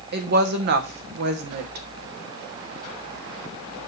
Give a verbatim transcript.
It was enough, wasn't it?